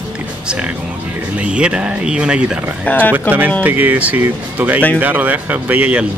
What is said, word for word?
O sea, como que la higuera y una guitarra. Ah, supuestamente como... que si tocáis guitarra o de ajas, veía ya el